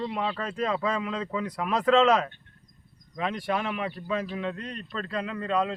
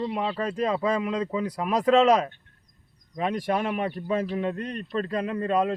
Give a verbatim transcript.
మాకైతే అపాయం ఉన్నది, కొన్ని సంవత్సరాల కానీ చాలా మాకు ఇబ్బంది ఉన్నది. ఇప్పటికన్నా మీరు ఆలోచన